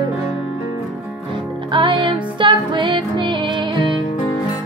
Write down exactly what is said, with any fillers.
I am stuck with me.